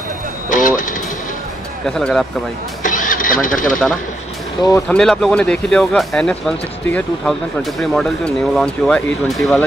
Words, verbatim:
तो कैसा लग रहा है आपका भाई, कमेंट करके बताना। तो थंबनेल आप लोगों ने देख ही लिया होगा, एन एस वन सिक्सटी है, two thousand twenty three model जो न्यू लॉन्च हुआ है, ई ट्वेंटी वाला,